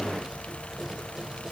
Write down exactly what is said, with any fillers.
(no speech)